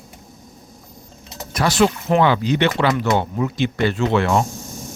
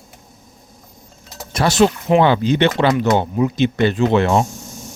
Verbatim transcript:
자숙 홍합 이백 그램도 물기 빼주고요.